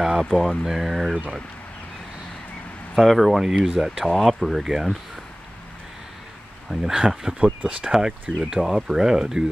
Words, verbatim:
top on there, but if I ever want to use that topper again, I'm gonna have to put the stack through the topper. I ought to do that.